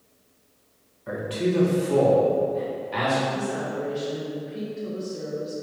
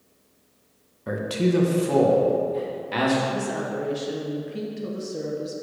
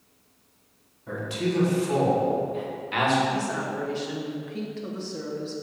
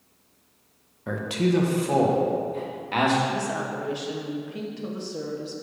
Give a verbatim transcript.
or to the full. As this operation will repeat till the syrup is